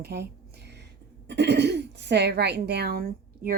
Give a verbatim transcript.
Okay. So writing down your